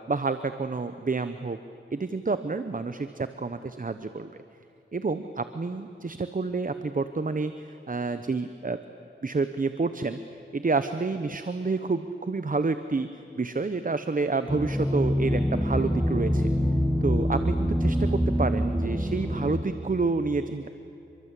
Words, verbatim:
বা হালকা কোনো ব্যায়াম হোক, এটি কিন্তু আপনার মানসিক চাপ কমাতে সাহায্য করবে। এবং আপনি চেষ্টা করলে আপনি বর্তমানে আ যেই আ বিষয় নিয়ে পড়ছেন, এটি আসলেই নিঃসন্দেহে খুব খুবই ভালো একটি বিষয়, যেটা আসলে আ ভবিষ্যতেও এর একটা ভালো দিক রয়েছে। তো আপনি কিন্তু চেষ্টা করতে পারেন যে সেই ভালো দিকগুলো নিয়ে চিন্তা